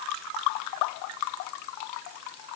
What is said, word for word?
(no speech)